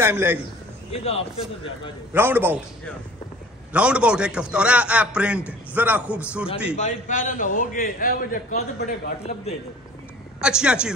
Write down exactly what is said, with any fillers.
time लेगी round about round about एक हफ्ता और ए प्रिंट जरा खूबसूरती अच्छी चीज